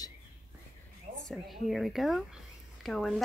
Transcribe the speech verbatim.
So here we go, going back.